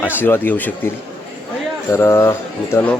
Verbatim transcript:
आशीर्वाद घेऊ शकतील. तर मित्रांनो,